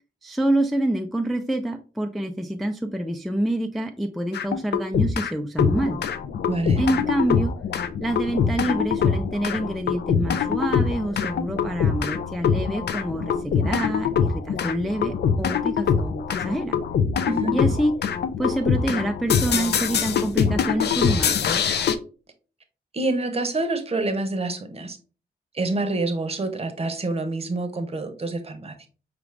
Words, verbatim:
Solo se venden con receta porque necesitan supervisión médica y pueden causar daño si se usan mal. Vale. En cambio, las de venta libre suelen tener ingredientes más suaves o seguros para molestias leves como resequedad, irritación leve o picazón pasajera. Y así, pues se protege a las personas y se evitan complicaciones por humanos. Y en el caso de los problemas de las uñas, ¿es más riesgoso tratarse uno mismo con productos de farmacia?